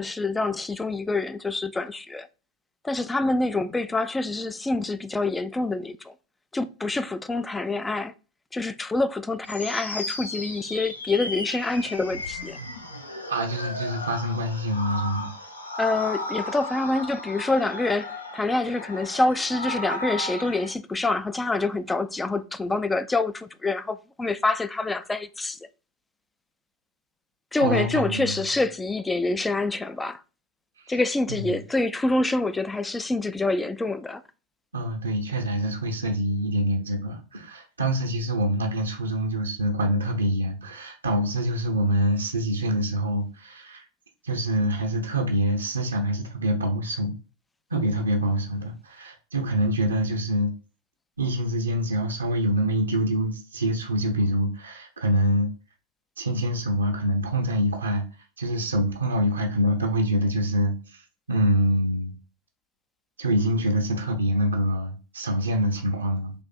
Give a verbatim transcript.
是让其中一个人就是转学，但是他们那种被抓确实是性质比较严重的那种，就不是普通谈恋爱，就是除了普通谈恋爱还触及了一些别的人身安全的问题啊，就是就是发生关系的那种。呃，也不到发生关系，就比如说两个人谈恋爱，就是可能消失，就是两个人谁都联系不上，然后家长就很着急，然后捅到那个教务处主任，然后后面发现他们俩在一起。就我感觉这种确实涉及一点人身安全吧，这个性质也对于初中生，我觉得还是性质比较严重的。嗯，对，确实还是会涉及一点点这个。当时其实我们那边初中就是管得特别严，导致就是我们十几岁的时候。就是还是特别思想还是特别保守，特别特别保守的，就可能觉得就是异性之间只要稍微有那么一丢丢接触，就比如可能牵牵手啊，可能碰在一块，就是手碰到一块，可能都会觉得就是嗯，就已经觉得是特别那个少见的情况了。